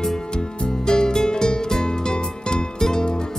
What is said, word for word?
(no speech)